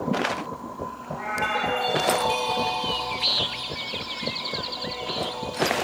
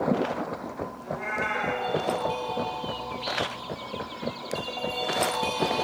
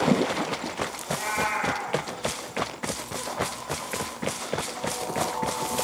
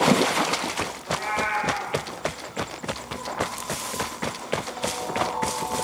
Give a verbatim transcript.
(no speech)